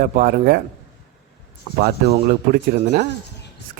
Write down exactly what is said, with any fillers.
பாருங்கள், பார்த்து உங்களுக்கு பிடிச்சிருந்துன்னா